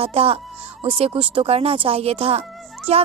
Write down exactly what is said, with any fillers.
था। उसे कुछ तो करना चाहिए था। क्या